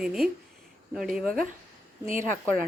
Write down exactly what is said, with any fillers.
ನೋಡಿ ಇವಾಗ ನೀರು ಹಾಕ್ಕೊಳ್ಳೋಣ.